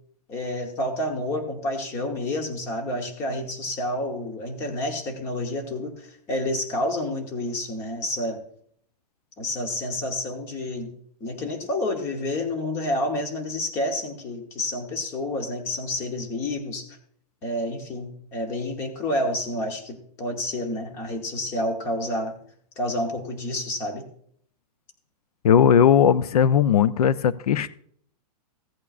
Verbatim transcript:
é, falta amor, compaixão mesmo, sabe? Eu acho que a rede social, a internet, tecnologia, tudo, eles causam muito isso, né? Essa, essa sensação de, é que nem tu falou, de viver no mundo real mesmo, eles esquecem que, que são pessoas, né? Que são seres vivos, é, enfim, é bem, bem cruel, assim, eu acho que pode ser, né? A rede social causar, causar um pouco disso, sabe? Eu, eu observo muito essa questão